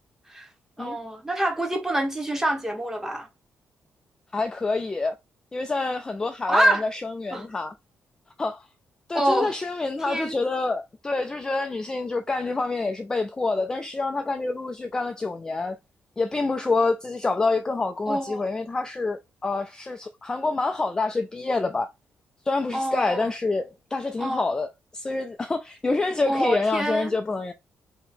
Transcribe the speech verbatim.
嗯，哦，那他估计不能继续上节目了吧？还可以，因为现在很多海外人在声援他。对，真的声援他，就觉得对，就觉得女性就是干这方面也是被迫的。但实际上，他干这个陆续干了九年，也并不是说自己找不到一个更好的工作机会，因为他是呃是从韩国蛮好的大学毕业的吧，虽然不是 Sky，但是大学挺好的，所以有些人觉得可以原谅，有些人觉得不能原谅。